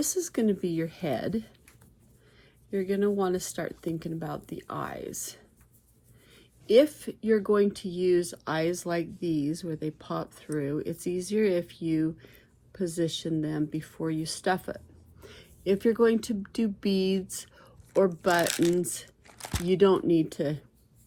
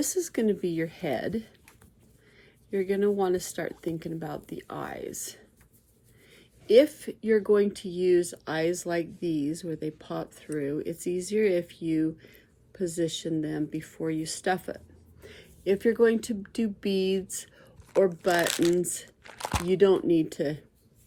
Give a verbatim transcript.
This is going to be your head. You're going to want to start thinking about the eyes. If you're going to use eyes like these where they pop through, it's easier if you position them before you stuff it. If you're going to do beads or buttons, you don't need to